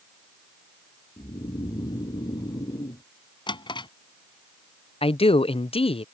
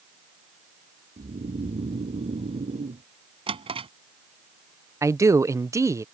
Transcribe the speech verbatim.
I do indeed.